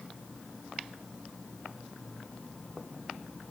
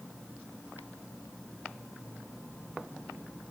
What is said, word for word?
(no speech)